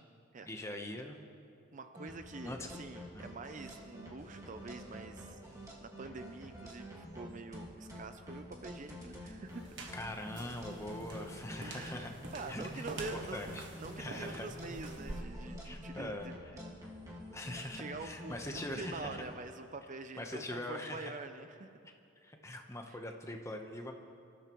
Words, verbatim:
É. E já ia... Uma coisa que, Nossa. assim, é mais um luxo, talvez, mas na pandemia, inclusive, ficou meio escasso, foi o papel higiênico. Caramba, boa! Ah, não que não dê, não, não que não dê outros meios, né, de, de, de, de, é. de chegar ao mas se tiver... final, né, mas o papel higiênico mas se tiver... é um pouco maior, né? Uma folha tripla ali,